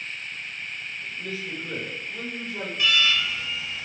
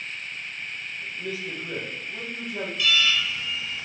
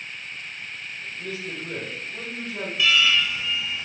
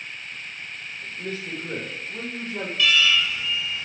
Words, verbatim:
Mister Chris, when you tell